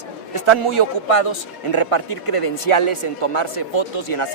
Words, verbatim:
están muy ocupados en repartir credenciales, en tomarse fotos y en hacer